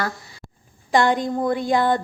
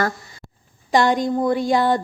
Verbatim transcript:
तारी मोरया